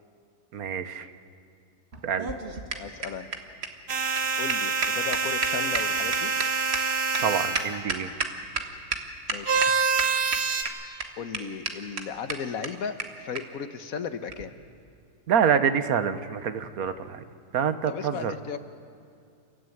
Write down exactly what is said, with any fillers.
ماشي. سألت. هسألك قول لي بتابع كرة سلة والحاجات دي؟ طبعا ام بي اي. ماشي. قول لي عدد اللعيبة في فريق كرة السلة بيبقى كام؟ لا لا ده دي سهلة مش محتاج اختيارات ولا حاجة. ده انت طب اسمع بتهزر. الاختيار